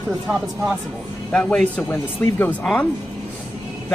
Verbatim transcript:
to the top as possible. That way, so when the sleeve goes on,